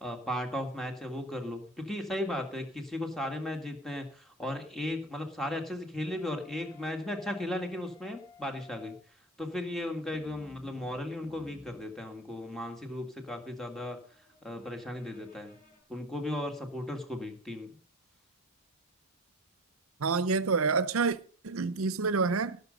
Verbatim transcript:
Part of match है वो कर लो, क्योंकि सही बात है किसी को सारे मैच जीतने हैं, और एक मतलब सारे अच्छे से खेले भी, और एक मैच में अच्छा खेला लेकिन उसमें बारिश आ गई, तो फिर ये उनका एकदम मतलब मॉरली उनको वीक कर देता है, उनको मानसिक रूप से काफी ज्यादा अ, परेशानी दे देता है, उनको भी और सपोर्टर्स को भी टीम। हाँ ये तो है। अच्छा, इसमें जो है